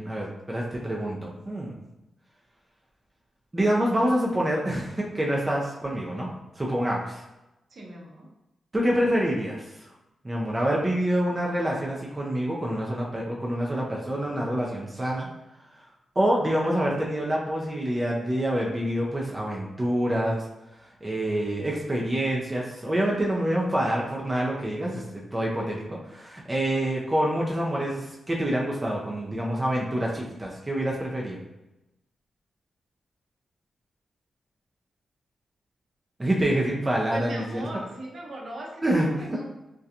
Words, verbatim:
A ver, espera, te pregunto. Hmm. Digamos, vamos a suponer que no estás conmigo, ¿no? Supongamos. Sí, mi amor. ¿Tú qué preferirías, mi amor? ¿Haber vivido una relación así conmigo, con una sola, pe- con una sola persona, una relación sana? O, digamos, haber tenido la posibilidad de haber vivido, pues, aventuras, eh, experiencias. Obviamente no me voy a enfadar por nada de lo que digas, es todo hipotético. Eh, con muchos amores que te hubieran gustado, con, digamos, aventuras chiquitas. ¿Qué hubieras preferido? Y te dije sin Pues mi palabras, ¿no es amor, cierto? sí, mi amor, no, es que tú, tú,